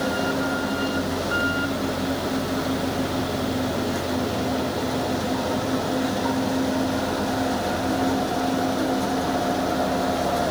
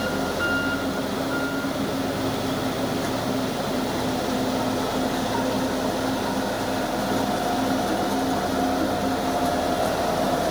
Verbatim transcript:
(no speech)